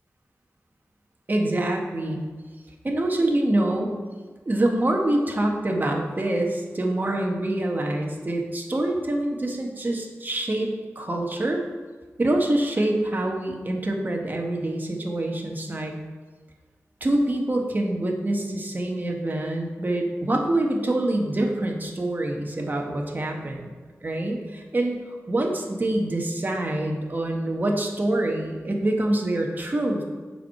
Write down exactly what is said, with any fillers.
Exactly. And also, you know, the more we talked about this, the more I realized that storytelling doesn't just shape culture, it also shapes how we interpret everyday situations. Like, two people can witness the same event, but walk away with totally different stories about what happened, right? And once they decide on what story, it becomes their truth.